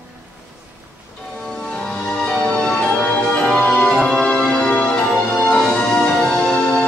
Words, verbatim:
(no speech)